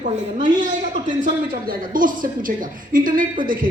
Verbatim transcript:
पढ़ लेगा, नहीं आएगा तो टेंशन में चढ़ जाएगा, दोस्त से पूछेगा, इंटरनेट पे देखेगा।